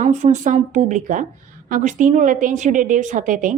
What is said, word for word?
Função Pública, Agostinho Latêncio de Deus Hatete,